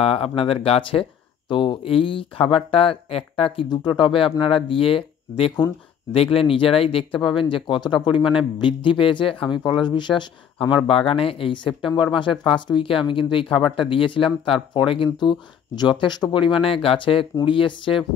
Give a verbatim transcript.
আপনাদের গাছে। তো এই খাবারটা একটা কি দুটো টবে আপনারা দিয়ে দেখুন, দেখলে নিজেরাই দেখতে পাবেন যে কতটা পরিমাণে বৃদ্ধি পেয়েছে। আমি পলাশ বিশ্বাস আমার বাগানে এই সেপ্টেম্বর মাসের ফার্স্ট উইকে আমি কিন্তু এই খাবারটা দিয়েছিলাম, তারপরে কিন্তু যথেষ্ট পরিমাণে গাছে কুঁড়ি এসছে,